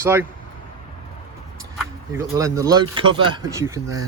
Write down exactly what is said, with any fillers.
So you've got the, then the load cover, which you can then